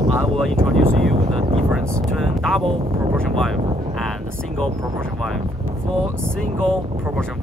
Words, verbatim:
I will introduce you the difference between double proportion valve and single proportion valve. For single proportion